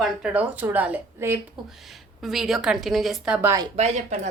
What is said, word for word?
అంటాడో చూడాలి. రేపు video continue చేస్తా. బాయ్ బాయ్ చెప్పండి.